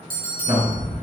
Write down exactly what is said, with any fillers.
No.